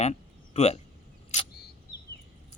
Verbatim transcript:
and twelve.